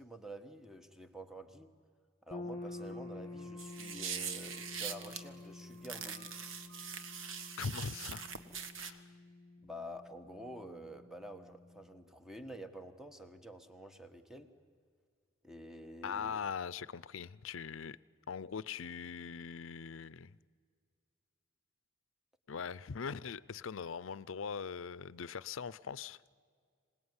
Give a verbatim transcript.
Moi, dans la vie, je te l'ai pas encore dit. Alors moi, personnellement, dans la vie, je suis, euh, je suis à la recherche de sugar mommy. Comment ça? Bah, en gros, euh, bah là, enfin, j'en ai trouvé une là il y a pas longtemps. Ça veut dire en ce moment, je suis avec elle. Et Ah, j'ai compris. Tu, en gros, tu, ouais. Est-ce qu'on a vraiment le droit euh, de faire ça en France?